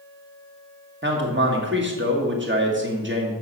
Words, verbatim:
Count of Monte Cristo, which I had seen Jane